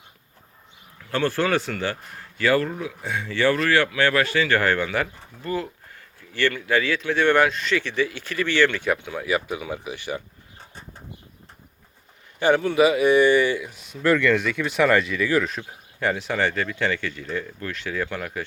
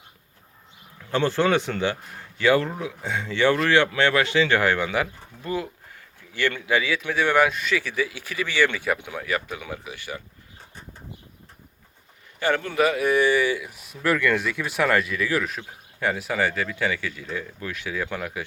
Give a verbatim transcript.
Ama sonrasında yavru yavruyu yapmaya başlayınca hayvanlar bu yemlikler yetmedi ve ben şu şekilde ikili bir yemlik yaptım yaptırdım arkadaşlar. Yani bunda e, bölgenizdeki bir sanayiciyle görüşüp, yani sanayide bir tenekeciyle bu işleri yapan arkadaşlar